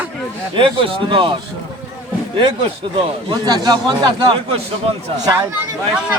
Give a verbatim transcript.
একুশশো দশ একুশশো দশ পঞ্চাশ পঞ্চাশ একুশশো পঞ্চাশ ষাট